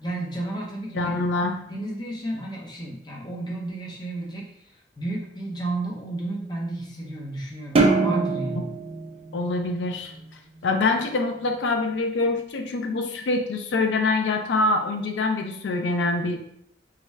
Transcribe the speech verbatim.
Yani canavar tabii ki de Canlı. denizde yaşayan hani şey yani o gölde yaşayabilecek büyük bir canlı olduğunu ben de hissediyorum, düşünüyorum. Vardır yani. Olabilir. Ya bence de mutlaka birileri görmüştür. Çünkü bu sürekli söylenen, yatağa önceden beri söylenen bir